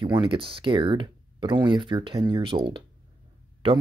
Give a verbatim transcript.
You want to get scared, but only if you're ten years old.